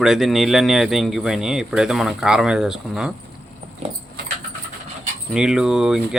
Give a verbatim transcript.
ఇప్పుడైతే నీళ్ళన్నీ అయితే ఇంకిపోయినాయి. ఇప్పుడైతే మనం కారం అయితే వేసుకుందాం. నీళ్ళు ఇంకా